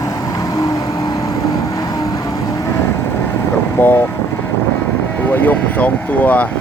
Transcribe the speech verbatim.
กระบอกตัว ยกสองตัว